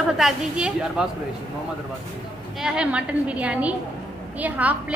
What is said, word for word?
बता दीजिए। मोहम्मद अरबाज। यह है मटन बिरयानी, ये हाफ प्लेट